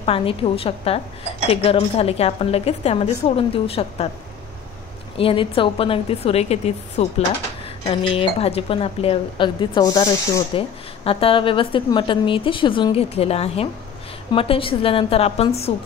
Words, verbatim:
पाणी ठेवू शकतात, ते गरम झाले की आपण लगेच त्यामध्ये सोडून देऊ शकतात। याने चव पण अगदी सुरेख येते सूपला आणि भाजी पण आपली अगदी चवदार अशी होते। आता व्यवस्थित मटण मी इथे शिजवून घेतलेलं आहे। मटण शिजल्यानंतर आपण सूप